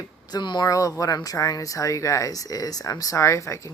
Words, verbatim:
The moral of what I'm trying to tell you guys is I'm sorry if I can